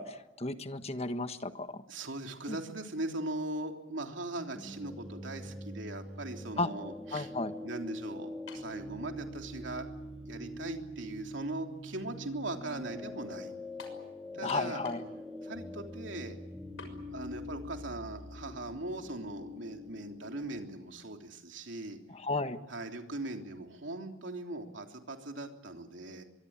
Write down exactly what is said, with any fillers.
どういう気持ちになりましたか？そうです、複雑ですね。その、まあ、母が父のこと大好きで、やっぱりそあ、の、はいはい。なんでしょう、最後まで私がやりたいっていう、その気持ちもわからないでもない。ただ、はいはい。さりとて、あの、やっぱりお母さん、母もそのメメンタル面でもそうですし、はい。体力面でも本当にもうパツパツだったので